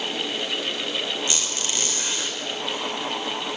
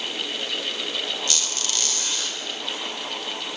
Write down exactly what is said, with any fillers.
(no speech)